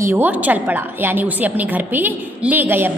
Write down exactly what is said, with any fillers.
की ओर चल पड़ा, यानी उसे अपने घर पे ले गए।